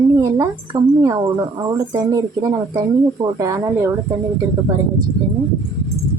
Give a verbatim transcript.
தண்ணியெல்லாம் கம்மியாக ஓடும், அவ்வளோ தண்ணி இருக்குது. நம்ம தண்ணியை போட்ட ஆனால் எவ்வளோ தண்ணி விட்டுருக்க பாருங்கள் சிக்கனு.